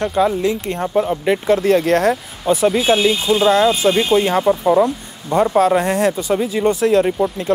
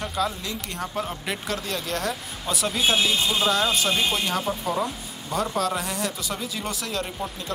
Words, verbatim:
का लिंक यहाँ पर अपडेट कर दिया गया है और सभी का लिंक खुल रहा है और सभी कोई यहाँ पर फॉर्म भर पा रहे हैं। तो सभी जिलों से यह रिपोर्ट निकल